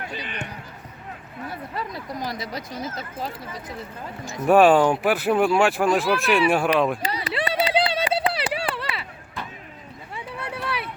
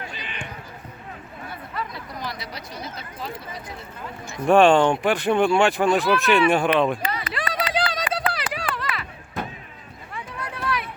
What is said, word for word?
У нас гарна команда, бачу, вони так класно почали грати. Так, да, перший матч вони ж взагалі не грали.